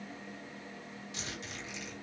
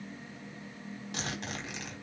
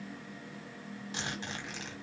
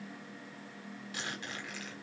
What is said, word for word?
(no speech)